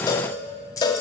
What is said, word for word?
(no speech)